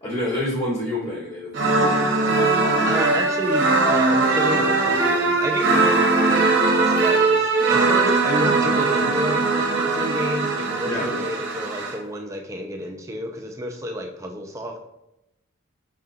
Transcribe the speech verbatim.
I don't know, are those the ones that you're playing in here? Uh, actually, uh, I get yeah. for like the ones I can't get into, because it's mostly like puzzle solve